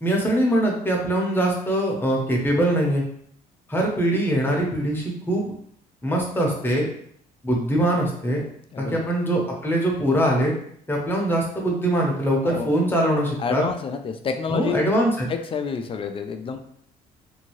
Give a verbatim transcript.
मी असं नाही म्हणत, की आपल्याहून जास्त अ, केपेबल नाहीये. हर पिढी, येणारी पिढीशी खूप मस्त असते, बुद्धिमान असते. का की अगदी. आपण जो आपले जो पोरं आले, ते आपल्याहून जास्त बुद्धिमान आहेत. लवकर हो. फोन चालवणं शिकतात. ॲडव्हान्स आहे ना तेच. हो, टेक्नॉलॉजी ॲडव्हान्स आहे. टेक सेव्ही सगळे ते एकदम